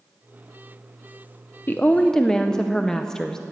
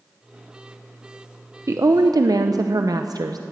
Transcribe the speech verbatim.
The only demands of her masters